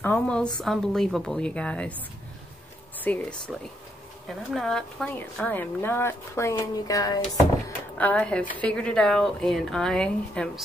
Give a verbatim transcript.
almost unbelievable, you guys. Seriously. And I'm not playing. I am not playing, you guys. I have figured it out, and I am